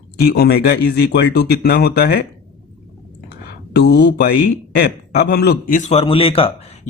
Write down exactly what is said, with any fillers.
कि omega is equal to कितना होता है, टू पाई एफ। अब हम लोग इस फॉर्मूले का